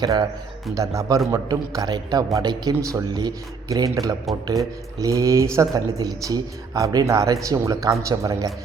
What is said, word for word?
இந்த நபர் மட்டும் கரெக்டாக வடைக்குன்னு சொல்லி கிரைண்டரில் போட்டு லேசாக தண்ணி தெளித்து அப்படின்னு அரைச்சி உங்களுக்கு காமிச்ச பாருங்க.